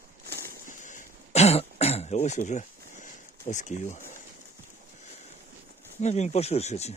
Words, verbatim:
Ось уже Оскіл. Ну він поширше,